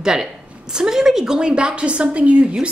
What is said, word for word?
that it, some of you may be going back to something you used